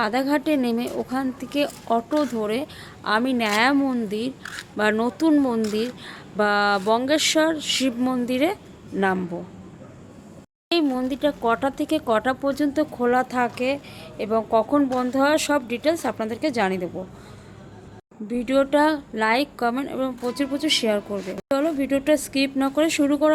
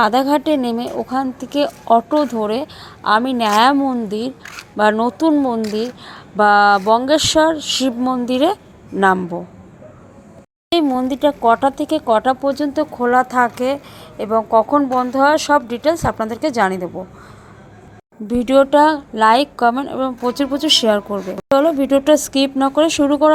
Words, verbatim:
আদাঘাটে নেমে ওখান থেকে অটো ধরে আমি নয়া মন্দির বা নতুন মন্দির বা বঙ্গেশ্বর শিব মন্দিরে নামবো। এই মন্দিরটা কটা থেকে কটা পর্যন্ত খোলা থাকে এবং কখন বন্ধ হয় সব ডিটেলস আপনাদেরকে জানিয়ে দেবো। ভিডিওটা লাইক, কমেন্ট এবং প্রচুর প্রচুর শেয়ার করবে। চলো ভিডিওটা স্কিপ না করে শুরু করা